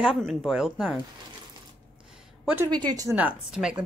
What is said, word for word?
They haven't been boiled, no. What did we do to the nuts to make them